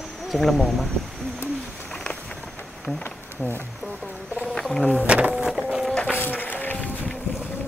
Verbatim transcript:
Chân lâm mồm á. Ừ. Ừ. Chân lâm mồm.